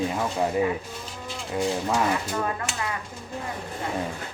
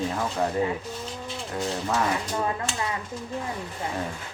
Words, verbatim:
นี่เฮาก็ได้เออมาถือต้องลามซึ่งเยื่อนจ้ะ